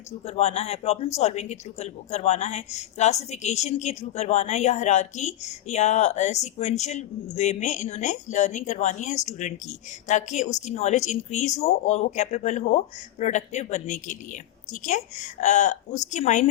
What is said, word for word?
Through करवाना है, problem solving के थ्रू करवाना है, क्लासिफिकेशन के थ्रू करवाना है, या हायरार्की या सीक्वेंशियल वे में इन्होंने लर्निंग करवानी है स्टूडेंट की, ताकि उसकी नॉलेज इंक्रीज़ हो और वो कैपेबल हो प्रोडक्टिव बनने के लिए। ठीक है, uh, उसके माइंड